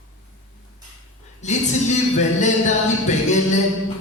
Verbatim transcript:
Little live and let